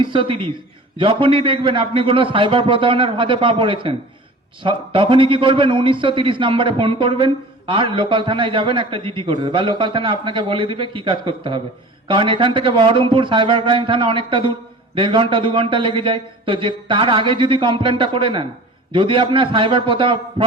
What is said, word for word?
উনিশশো তিরিশ যখনই দেখবেন আপনি কোনো সাইবার প্রতারণার ফাঁদে পা পড়েছেন তখনই কি করবেন, উনিশশো তিরিশ নম্বরে ফোন করবেন আর লোকাল থানায় যাবেন, একটা জিডি করবে বা লোকাল থানা আপনাকে বলে দিবে কি কাজ করতে হবে। কারণ এখান থেকে বহরমপুর সাইবার ক্রাইম থানা অনেকটা দূর, দেড় ঘন্টা দু ঘন্টা লেগে যায়। তো যে তার আগে যদি কমপ্লেনটা করে নেন, যদি আপনার সাইবার